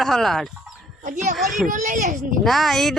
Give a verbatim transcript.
હલાડ હજી એક ઓલી ડોલ લઈ લેશ ના ઈ